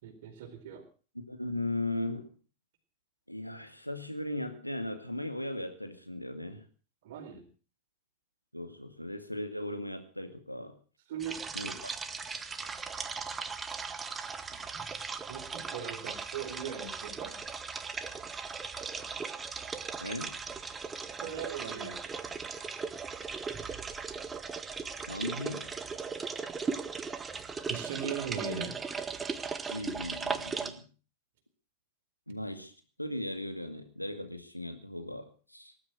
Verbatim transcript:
経験したときは。うーん。いや、久しぶりにやってないな。たまに親がやったりするんだよね。マジでそうそうそう。で、それで俺もやったりとか。普通にやってる。まあ、一人でやるよりはね、誰かと一緒にやった方が